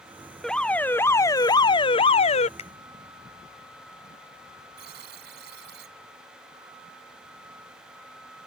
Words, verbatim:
(no speech)